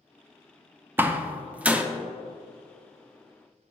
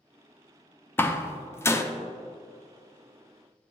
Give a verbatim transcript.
(no speech)